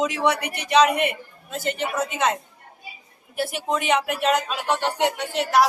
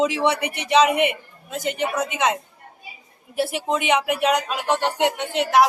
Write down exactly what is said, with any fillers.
कोडी व त्याचे जाळ हे नशेचे प्रतीक आहे. जसे कोडी आपल्या जाळ्यात अडकवत असते तसे